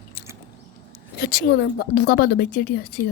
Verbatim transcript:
저 친구는 누가 봐도 맷질이야 지금.